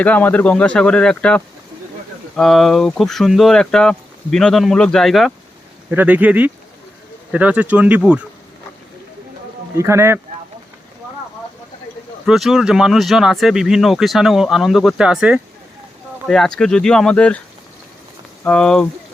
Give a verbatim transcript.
জায়গা আমাদের গঙ্গাসাগরের একটা খুব সুন্দর একটা বিনোদনমূলক জায়গা, এটা দেখিয়ে দিই। এটা হচ্ছে চণ্ডীপুর। এখানে প্রচুর মানুষজন আসে, বিভিন্ন ওকেশানে আনন্দ করতে আসে। তাই আজকে যদিও আমাদের